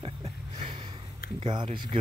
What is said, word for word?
God is good.